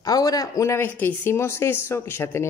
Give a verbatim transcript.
Ahora, una vez que hicimos eso, que ya tenemos